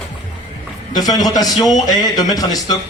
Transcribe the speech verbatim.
de faire une rotation et de mettre un stock